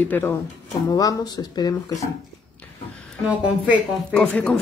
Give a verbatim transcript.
Pero como vamos, esperemos que sí. No, con fe, con fe. Con fe, con fe.